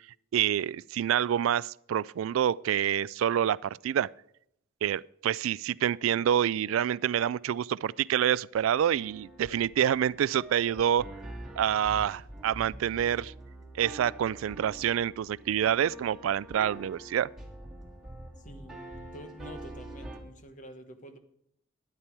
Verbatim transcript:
eh, sin algo más profundo que solo la partida. Eh, pues sí, sí te entiendo y realmente me da mucho gusto por ti que lo hayas superado y definitivamente eso te ayudó a, a mantener esa concentración en tus actividades como para entrar a la universidad.